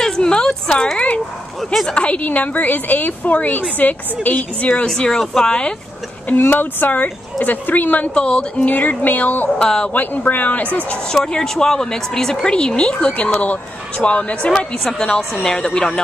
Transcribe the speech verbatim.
This is Mozart. His I D number is A four eight six eight zero zero five. And Mozart is a three-month-old neutered male, uh, white and brown. It says short-haired Chihuahua mix, but he's a pretty unique-looking little Chihuahua mix. There might be something else in there that we don't know.